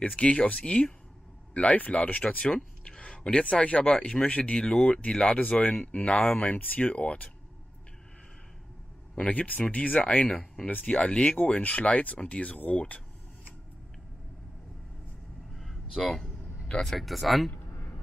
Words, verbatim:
Jetzt gehe ich aufs i, Live-Ladestation. Und jetzt sage ich aber, ich möchte die, Lo die Ladesäulen nahe meinem Zielort. Und da gibt es nur diese eine. Und das ist die Allego in Schleiz und die ist rot. So, da zeigt das an.